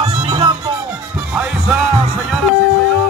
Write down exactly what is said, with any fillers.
Castigando. Ahí está, señoras y señores.